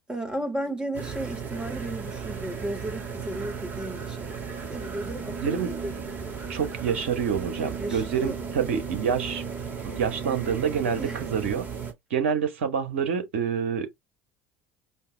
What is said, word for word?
Ee, ama ben gene şey ihtimali beni düşündü. Gözlerim kızarıyor dediğim için. Değil mi? Gözlerim akıyor Gözlerim muydu? çok yaşarıyor hocam. Gözlerim Yaşıyor. tabii yaş yaşlandığında genelde kızarıyor. Genelde sabahları e,